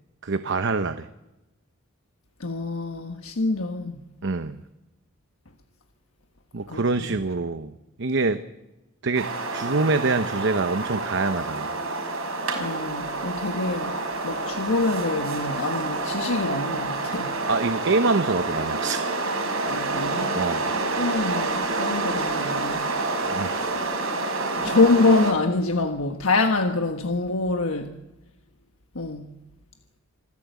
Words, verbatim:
그게 발할라래. 어, 신전. 응. 뭐 그런 식으로 이게 되게 죽음에 대한 주제가 엄청 다양하잖아. 음, 되게 뭐 죽음에 대해 나는 지식이 많은 것 같아. 아, 이거 게임하면서 나도 많이 봤어. 어. 좋은 거는 아니지만 뭐 다양한 그런 정보를 어.